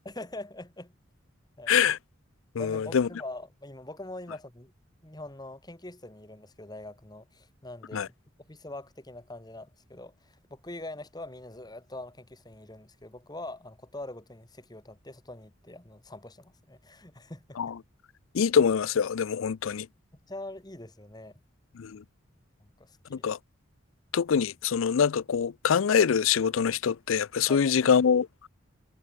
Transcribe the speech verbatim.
はい。なんでうん、でもね、僕は、まあ今僕も今その日本の研究室にいるんですけど、大学の。なんで、はい。オフィスワーク的な感じなんですけど、僕以外の人はみんなずーっとあの研究室にいるんですけど、僕はあの断るごとに席を立って外に行ってあの散歩してますね。あー、いいと思いますよ。でも本当に。めっちゃいいですよね。うん、なんか好きです。なんか、特に、その、なんかこう、考える仕事の人って、やっぱりそういうはいはい。時間を